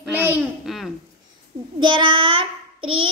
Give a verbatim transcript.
Explain. Mm. Mm. There are three